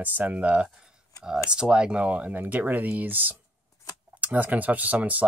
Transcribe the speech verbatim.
Send the uh, Stalagmo and then get rid of these. That's going to special summon Slag.